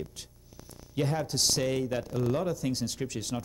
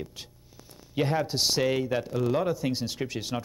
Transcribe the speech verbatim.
You have to say that a lot of things in Scripture is not